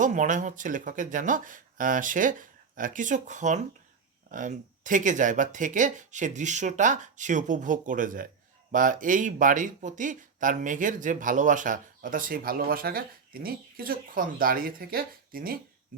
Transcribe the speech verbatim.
মনে হচ্ছে লেখকের যেন সে কিছুক্ষণ থেকে যায় বা থেকে সে দৃশ্যটা সে উপভোগ করে যায়, বা এই বাড়ির প্রতি তার মেঘের যে ভালোবাসা অর্থাৎ সেই ভালোবাসাকে তিনি কিছুক্ষণ দাঁড়িয়ে থেকে তিনি